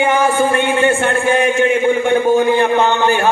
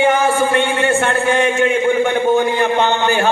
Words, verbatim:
ਸੁਮੀਤ ਦੇ ਸੜਦੇ ਜਿਹੜੇ ਬੁਲਬੁਲ ਬੋਲੀਆਂ ਪਾਉਂਦੇ